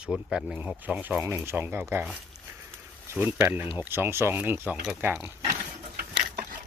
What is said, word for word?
ศูนย์แปดหนึ่งหกสองสองหนึ่งสองเก้าเก้าศูนย์แปดหนึ่งหกสองสองหนึ่งสองเก้าเก้า